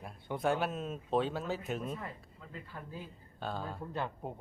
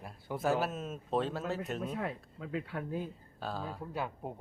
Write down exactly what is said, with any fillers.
นะสงสัยมันปุ๋ยมันไม่ถึงไม่ใช่มันเป็นพันธุ์นี้ผมอยากปลูก